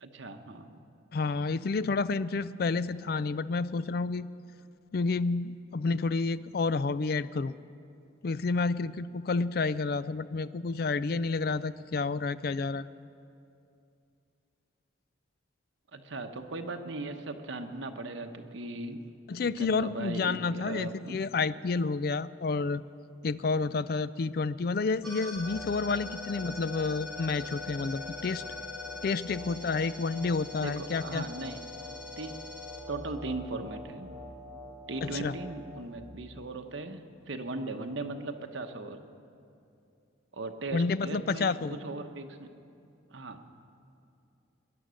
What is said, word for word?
अच्छा हाँ। हाँ, इसलिए थोड़ा सा इंटरेस्ट पहले से था नहीं, बट मैं सोच रहा हूँ कि क्योंकि अपनी थोड़ी एक और हॉबी ऐड करूँ, तो इसलिए मैं आज क्रिकेट को कल ही ट्राई कर रहा था, बट मेरे को कुछ आइडिया नहीं लग रहा था कि क्या हो रहा है क्या जा रहा है। अच्छा तो कोई बात नहीं, ये सब जानना पड़ेगा क्योंकि अच्छा, एक चीज और मतलब जानना भाई था, जैसे कि अ, ये आईपीएल हो गया, और एक और होता था टी ट्वेंटी, मतलब ये ये बीस ओवर वाले कितने मतलब मैच होते हैं, मतलब कि टेस्ट टेस्ट एक होता है, एक वनडे होता है, देखो क्या क्या? हाँ नहीं, ती, टोटल तीन फॉर्मेट है। टी अच्छा। ट्वेंटी उनमें बीस ओवर होते हैं, फिर वनडे, वनडे मतलब पचास ओवर, और टेस्ट वनडे मतलब टेस्ट भी पचास ओवर कुछ ओवर फिक्स। हाँ